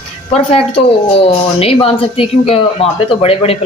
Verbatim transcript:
perfect तो नहीं बांध सकती क्योंकि वहाँ पे तो बड़े बड़े